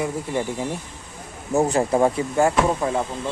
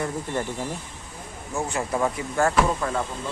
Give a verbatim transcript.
देखील या ठिकाणी बघू शकता. बाकी बॅक प्रोफाईल आपण